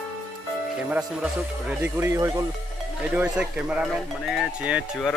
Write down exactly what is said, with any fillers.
camera চিমেৰা চব ready কৰি হৈ গ'ল এইটো হৈছে কেমেৰামেন মানে